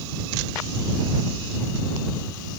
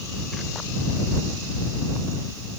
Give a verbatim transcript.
(no speech)